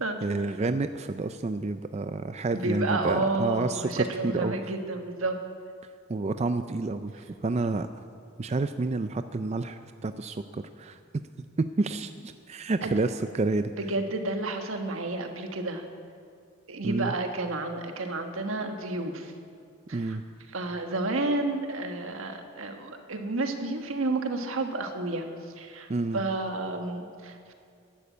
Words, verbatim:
آه، غامق، فده اصلا بيبقى حاد يعني، بيبقى بيبقى اه اه السكر شكله كتير غامق قوي، جدا بالظبط. وبيبقى طعمه تقيل قوي. فانا مش عارف مين اللي حط الملح بتاعت السكر في اللي هي السكرية دي. بجد ده اللي حصل معايا قبل كده. مم. يبقى كان عن... كان عندنا ضيوف مم. فزمان، آه، آه، مش ضيوف يعني، هم كانوا صحاب اخويا. ف مم.